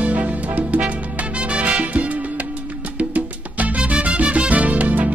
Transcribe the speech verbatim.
(no speech)